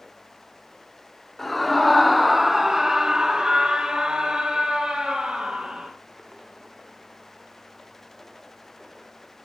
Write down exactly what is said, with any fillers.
(no speech)